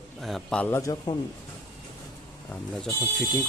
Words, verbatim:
পাল্লা যখন আমরা যখন ফিটিং